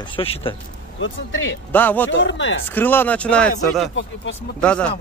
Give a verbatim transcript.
Все считай. двадцать три. Да, вот черная. С крыла начинается, давай, да. И да, да.